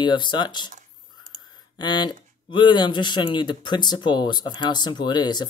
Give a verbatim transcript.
of such. And really, I'm just showing you the principles of how simple it is. If